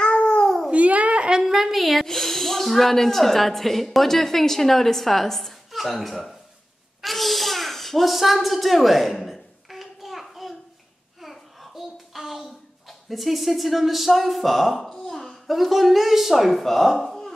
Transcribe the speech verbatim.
Oh. Yeah, and Remy and What's running to Daddy. What do you think she noticed first? Santa. Santa. What's Santa doing? Is he sitting on the sofa? Yeah. Have we got a new sofa?